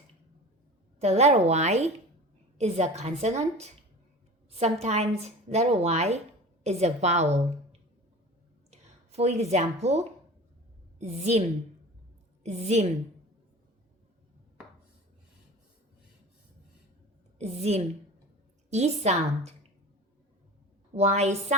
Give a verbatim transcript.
The letter Y is a consonant. Sometimes letter Y is a vowel. For example, zim, zim, zim, E sound, Y sound.